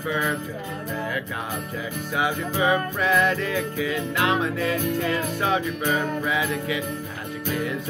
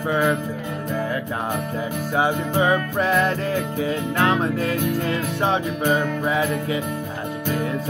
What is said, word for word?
Verb to direct object, subject, verb, predicate, nominative, subject, verb, predicate, adjectives,